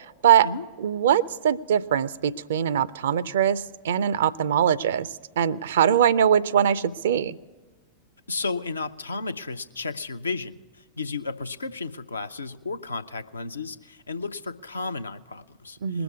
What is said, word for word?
But Mhm. what's the difference between an optometrist and an ophthalmologist? And how do I know which one I should see? So, an optometrist checks your vision, gives you a prescription for glasses or contact lenses, and looks for common eye problems. Mhm.